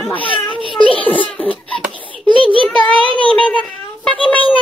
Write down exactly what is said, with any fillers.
Legit to, ayun, iba na. Pakimay na.